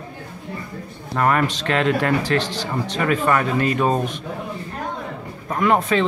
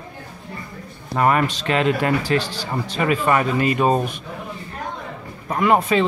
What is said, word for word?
Now I'm scared of dentists, I'm terrified of needles, but I'm not feeling